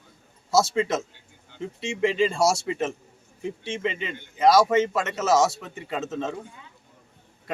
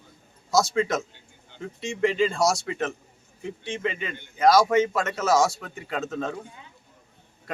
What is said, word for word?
Hospital fifty bedded hospital fifty bedded యాభై పడకల ఆసుపత్రి కడుతున్నారు.